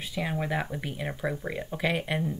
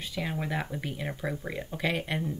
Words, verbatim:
understand where that would be inappropriate, okay? And